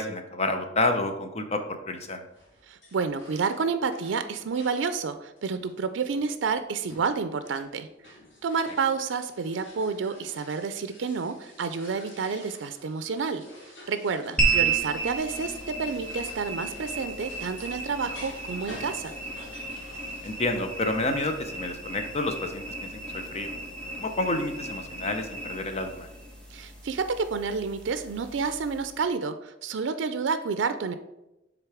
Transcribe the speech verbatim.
en acabar agotado o con culpa por priorizar. Bueno, cuidar con empatía es muy valioso, pero tu propio bienestar es igual de importante. Tomar pausas, pedir apoyo y saber decir que no ayuda a evitar el desgaste emocional. Recuerda, priorizarte a veces te permite estar más presente tanto en el trabajo como en casa. Entiendo, pero me da miedo que si me desconecto los pacientes piensen que soy frío. ¿Cómo pongo límites emocionales sin perder el lado humano? Fíjate que poner límites no te hace menos cálido, solo te ayuda a cuidar tu energía.